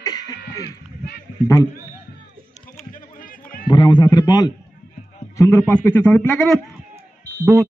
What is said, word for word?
বল বড় আমাদের হাতের বল সুন্দর পাস করেছেন সাদিক প্লে করে বল